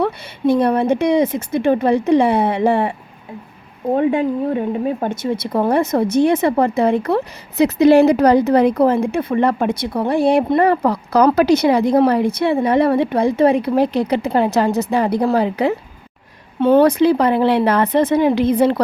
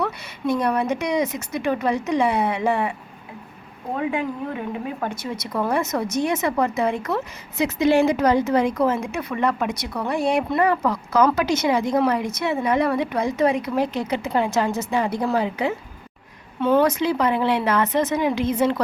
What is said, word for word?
நீங்கள் வந்துட்டு sixth to twelfth ல ல ஓல்டு அண்ட் நியூ ரெண்டுமே படித்து வச்சுக்கோங்க. ஸோ ஜிஎஸை பொறுத்த வரைக்கும் சிக்ஸ்த்துலேருந்து டுவெல்த் வரைக்கும் வந்துட்டு ஃபுல்லாக படிச்சுக்கோங்க. ஏன் அப்படின்னா இப்போ காம்படிஷன் அதிகமாகிடுச்சு, அதனால் வந்து டுவெல்த் வரைக்குமே கேட்கறதுக்கான சான்சஸ் தான் அதிகமாக இருக்குது. மோஸ்ட்லி பாருங்களேன், இந்த அசர்ஷன் அண்ட் ரீசன்